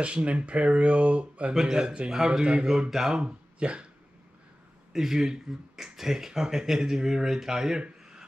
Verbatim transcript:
Imperial and but that, thing, how but do you go down? Yeah. If you take away, do you retire?